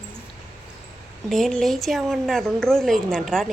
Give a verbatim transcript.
నేను లేచి ఏమన్నా రెండు రోజులు అయిందంటరా